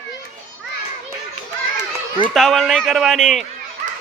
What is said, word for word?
ઉતાવળ નહીં કરવાની.